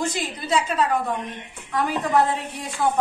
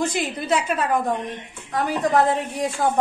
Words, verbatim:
খুশি? তুমি তো একটা টাকাও দাওনি। আমি তো বাজারে গিয়ে সব